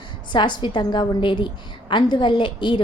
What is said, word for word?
శాశ్వతంగా ఉండేది. అందువల్లే ఈ